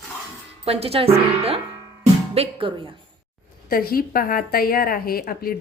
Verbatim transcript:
पंचेचाळीस मिनिटं बेक करूया. तर ही पहा तयार आहे आपली